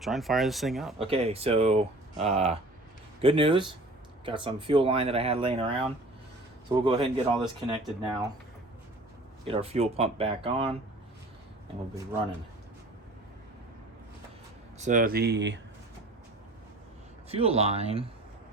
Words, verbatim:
try and fire this thing up. Okay, so uh, good news. Got some fuel line that I had laying around. So we'll go ahead and get all this connected now. Get our fuel pump back on, and we'll be running. So the fuel line